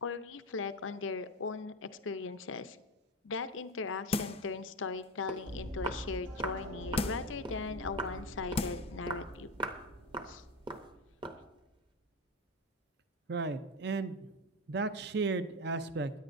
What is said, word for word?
or reflect on their own experiences. That interaction turns storytelling into a shared journey rather than a one sided narrative. Right, and that shared aspect